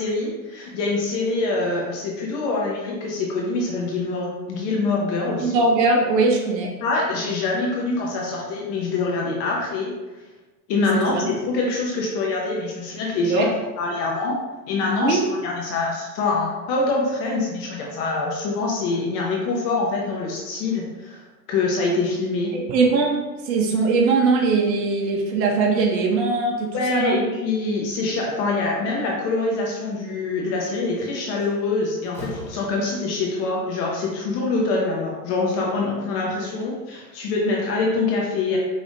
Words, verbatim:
série. Il y a une série, heu, c'est plutôt en Amérique que c'est connu, il s'appelle Gilmore Gilmore Girls. Gilmore Girls, oui, je connais. Ça, j'ai jamais connu quand ça sortait, mais je l'ai regardé après et C'est maintenant, c'est bien. trop quelque chose que je peux regarder, mais je me souviens que les gens Ouais. m'en parlaient avant et maintenant je peux Oui. regarder ça enfin, pas autant que Friends, mais je regarde ça souvent, c'est il y a un réconfort, en fait, dans le style que ça a été filmé. C'est aimant, c'est ils sont aimants, non? Les les les f la famille, elle est aimante et tout ça, Ouais et non? puis c'est cha enfin, il y a même la colorisation du de la série, elle est très chaleureuse et en fait, tu te sens comme si tu es chez toi. Genre, c'est toujours l'automne là-bas. Genre, on a l'impression, tu veux te mettre avec ton café